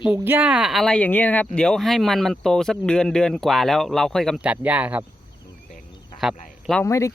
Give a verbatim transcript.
ปลูกหญ้าอะไรอย่างเงี้ยนะครับเดี๋ยวให้มันมันโตสักเดือนเดือนกว่าแล้วเราค่อยกำจัดหญ้าครับครับเราไม่ได้